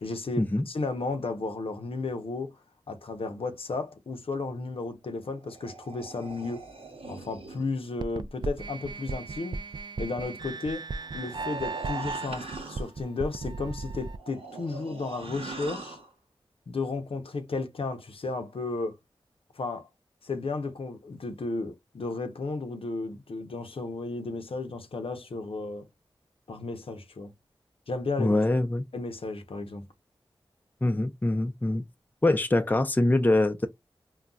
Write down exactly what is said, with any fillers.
Et j'essayais Mhm. pertinemment d'avoir leur numéro à travers WhatsApp ou soit leur numéro de téléphone parce que je trouvais ça mieux. Enfin, plus, euh, peut-être un peu plus intime. Et d'un autre côté, le fait d'être toujours sur, un- sur Tinder, c'est comme si tu étais toujours dans la recherche de rencontrer quelqu'un, tu sais, un peu. Enfin, c'est bien de, con- de, de, de répondre ou de, de, d'en s'envoyer des messages dans ce cas-là sur, euh, par message, tu vois. J'aime bien les messages, Ouais, ouais. les messages, par exemple. Mhm, mhm, mhm. Ouais, je suis d'accord. C'est mieux de,